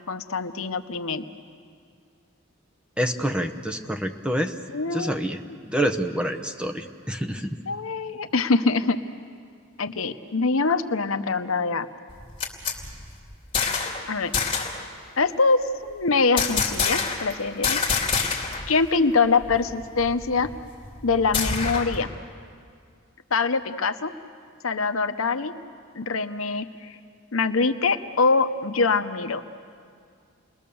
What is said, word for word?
Constantino primero. Es correcto, es correcto, es. Yo sabía. Tú eres muy buena en historia. Ok, veamos por una pregunta de arte. A ver, esta es media sencilla, por así decirlo. ¿Quién pintó la persistencia de la memoria? ¿Pablo Picasso, Salvador Dalí, René Magritte o Joan Miró?